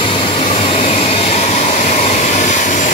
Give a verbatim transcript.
(no speech)